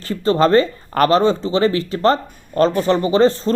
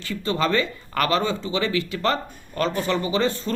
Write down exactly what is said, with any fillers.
বিক্ষিপ্তভাবে আবারও একটু করে বৃষ্টিপাত অল্প স্বল্প করে শুরু